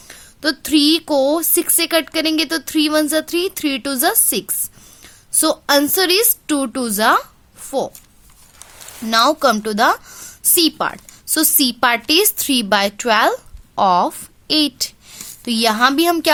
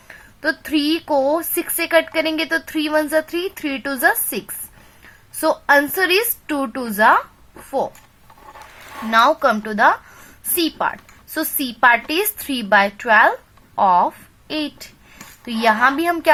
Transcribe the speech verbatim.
तो थ्री को सिक्स से कट करेंगे तो थ्री वन जा थ्री, थ्री टू जा six. So answer is two two जा four. Now come to the C part. So C part is three by twelve of eight. तो यहाँ भी हम क्या